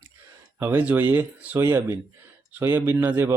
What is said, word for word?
હવે જોઈએ સોયાબીન. સોયાબીનના જે